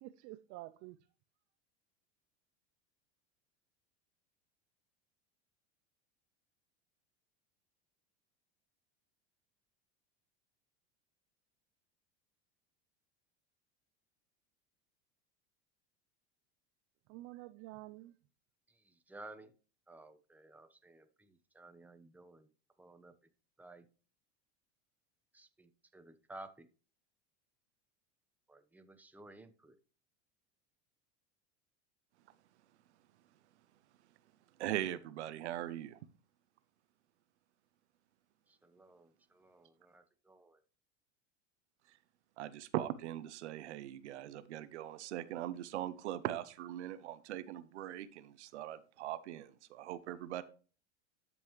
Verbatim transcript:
It's just awkward. Come on up, Johnny. Peace, Johnny. Oh, okay. I was saying peace, Johnny. How you doing? Come on up if you like. Speak to the topic or give us your input. Hey everybody, how are you? Shalom, shalom. How's it going? I just popped in to say, hey you guys, I've got to go in a second. I'm just on Clubhouse for a minute while I'm taking a break and just thought I'd pop in. So I hope everybody